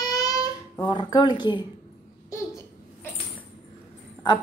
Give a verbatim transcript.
ഉറക്ക വിളിക്കേ.